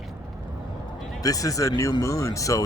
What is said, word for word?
This is a new moon, so